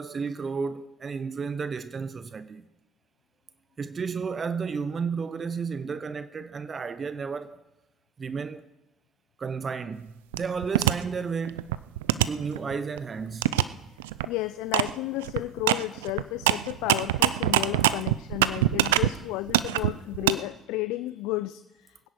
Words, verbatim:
Silk Road, and influenced the distant society. History shows as the human progress is interconnected and the idea never remain confined. They always find their way to new eyes and hands. Yes, and I think the Silk Road itself is such a powerful symbol of connection. Like it just wasn't about gra- trading goods